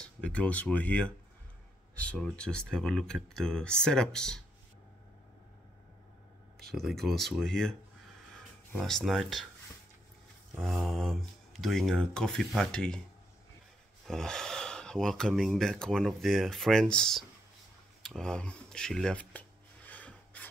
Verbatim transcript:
The girls were here, so just have a look at the setups. So the girls were here last night um, doing a coffee party, uh, welcoming back one of their friends. Um, she left